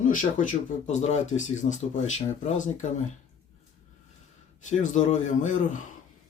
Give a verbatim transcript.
Ну, ще хочу поздравити всіх з наступаючими праздниками. Всім здоров'я, миру.